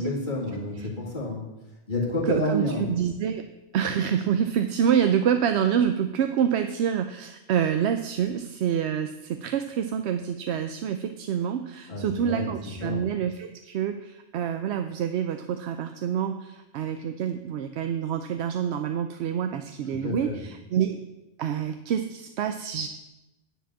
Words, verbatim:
Belle ça, moi, donc c'est pour ça, hein. Il y a de quoi pas Co comme dormir, tu le hein. disais, oui, effectivement, il y a de quoi pas dormir. Je peux que compatir, heu, là-dessus. C'est, heu, c'est très stressant comme situation, effectivement. Ah Surtout là, bah quand oui, c'est tu ça. amenais le fait que, heu, voilà, vous avez votre autre appartement avec lequel, bon, il y a quand même une rentrée d'argent normalement tous les mois parce qu'il est Tout à loué. fait. Mais, heu, qu'est-ce qui se passe si j